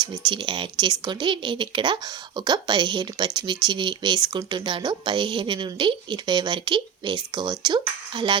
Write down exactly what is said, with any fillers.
పచ్చిమిర్చిని యాడ్ చేసుకోండి. నేను ఇక్కడ ఒక పదిహేను పచ్చిమిర్చిని వేసుకుంటున్నాను. పదిహేను నుండి ఇరవై వరకు వేసుకోవచ్చు. అలా